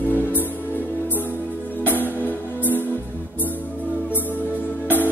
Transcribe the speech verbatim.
(no speech)